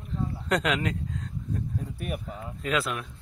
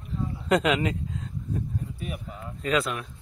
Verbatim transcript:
అన్ని ఇక సమయం